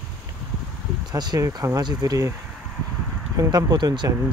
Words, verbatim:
사실 강아지들이 횡단보도인지 아닌지